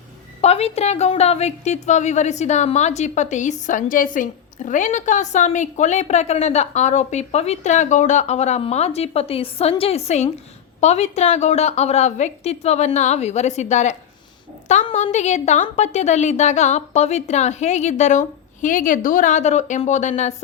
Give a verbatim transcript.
ಪವಿತ್ರ ಗೌಡ ವ್ಯಕ್ತಿತ್ವ ವಿವರಿಸಿದ ಮಾಜಿ ಪತಿ ಸಂಜಯ್ ಸಿಂಗ್. ರೇಣುಕಾಸ್ವಾಮಿ ಕೊಲೆ ಪ್ರಕರಣದ ಆರೋಪಿ ಪವಿತ್ರ ಗೌಡ ಅವರ ಮಾಜಿ ಪತಿ ಸಂಜಯ್ ಸಿಂಗ್ ಪವಿತ್ರ ಗೌಡ ಅವರ ವ್ಯಕ್ತಿತ್ವವನ್ನು ವಿವರಿಸಿದ್ದಾರೆ. ತಮ್ಮೊಂದಿಗೆ ದಾಂಪತ್ಯದಲ್ಲಿದ್ದಾಗ ಪವಿತ್ರ ಹೇಗಿದ್ದರು, ಹೇಗೆ ದೂರಾದರು ಎಂಬುದನ್ನು